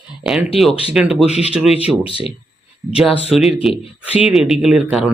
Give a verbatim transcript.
antioxidant বৈশিষ্ট্য রয়েছে ওটসে, যা শরীরকে ফ্রি রেডিকেলের কারণে